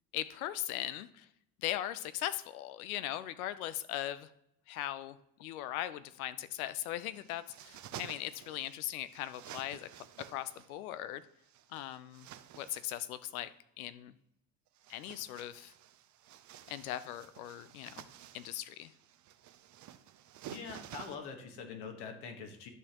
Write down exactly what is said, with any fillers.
a person, they are successful, you know, regardless of how you or I would define success. So I think that that's, I mean, it's really interesting. It kind of applies ac- across the board, um, what success looks like in any sort of endeavor or, you know, industry. Yeah, I love that you said that no debt think is cheap